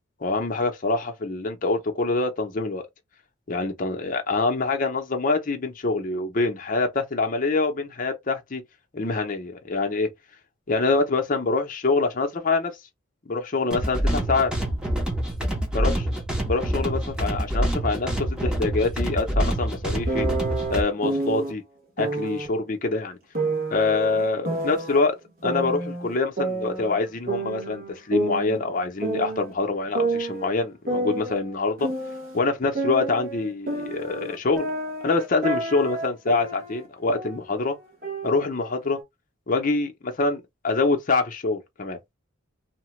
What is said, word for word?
واهم حاجه بصراحه في اللي انت قلته كل ده تنظيم الوقت. يعني تن... يعني اهم حاجه انظم وقتي بين شغلي وبين الحياه بتاعتي العمليه وبين الحياه بتاعتي المهنيه. يعني ايه؟ يعني انا دلوقتي مثلا بروح الشغل عشان اصرف على نفسي. بروح شغل مثلا تسع ساعات. بروح بروح شغل بصرف ع- عشان اصرف على نفسي واسد احتياجاتي، ادفع مثلا مصاريفي، آه، مواصلاتي، اكلي شربي كده يعني. آه، وفي نفس الوقت انا بروح الكليه مثلا دلوقتي لو عايزين هم مثلا تسليم معين او عايزين احضر محاضره معينه او سيكشن معين موجود مثلا النهارده، وانا في نفس الوقت عندي آه، شغل. انا بستأذن من الشغل مثلا ساعه ساعتين وقت المحاضره، اروح المحاضره واجي مثلا ازود ساعه في الشغل كمان.